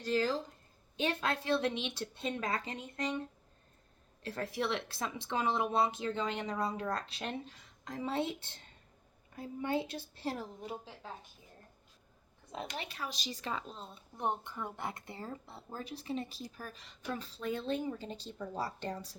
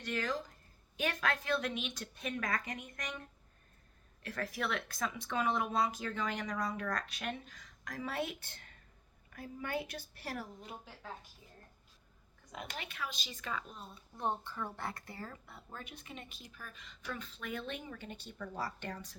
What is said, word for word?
do, if I feel the need to pin back anything, if I feel that something's going a little wonky or going in the wrong direction, I might, I might just pin a little bit back here. Because I like how she's got a little, little curl back there, but we're just going to keep her from flailing. We're going to keep her locked down so